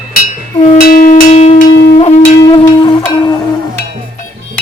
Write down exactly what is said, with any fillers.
(no speech)